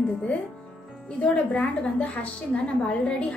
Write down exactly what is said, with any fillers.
இருந்தது. இதோட பிராண்ட் வந்து ஹஷ்ங்க. நம்ம ஆல்ரெடி